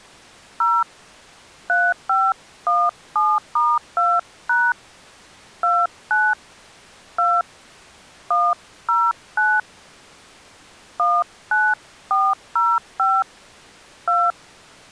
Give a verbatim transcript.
(no speech)